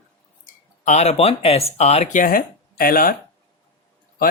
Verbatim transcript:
Are upon S, are क्या है? L R, और